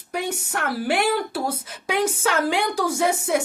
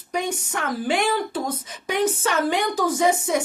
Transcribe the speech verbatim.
pensamentos, pensamentos excessivos,